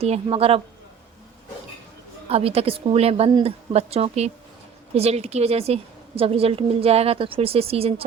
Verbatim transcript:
सकती है, मगर अब अभी तक स्कूल हैं बंद बच्चों के रिज़ल्ट की वजह से। जब रिज़ल्ट मिल जाएगा तो फिर से सीज़न